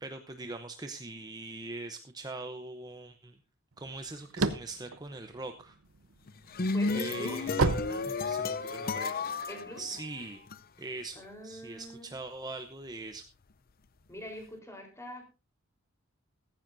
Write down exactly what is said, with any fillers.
pero pues digamos que sí he escuchado, mm, ¿cómo es eso que se mezcla con el rock? Pues el blues, Eh, se me olvidó el nombre. el blues. Sí, eso, sí he Ah, escuchado algo de eso. mira, yo escucho hartas